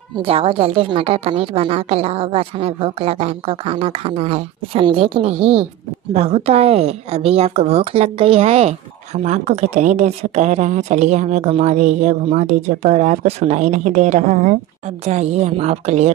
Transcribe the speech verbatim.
जाओ जल्दी से मटर पनीर बना के लाओ, बस हमें भूख लगा, हमको खाना खाना है, समझे कि नहीं? बहुत आए, अभी आपको भूख लग गई है? हम आपको कितनी दिन से कह रहे हैं चलिए हमें घुमा दीजिए घुमा दीजिए, पर आपको सुनाई नहीं दे रहा है। अब जाइए, हम आपके लिए